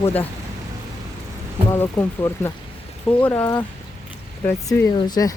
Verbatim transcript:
Вода малокомфортна. Фора працює вже